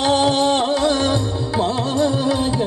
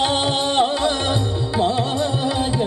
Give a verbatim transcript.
மாய